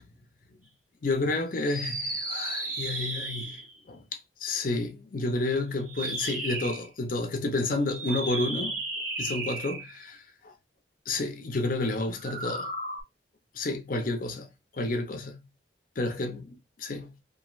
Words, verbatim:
Yo creo que, ay, ay, ay. Sí, yo creo que puede, sí, de todo, de todo. Es que estoy pensando uno por uno, y son cuatro. Sí, yo creo que les va a gustar todo. Sí, cualquier cosa, cualquier cosa. Pero es que, sí.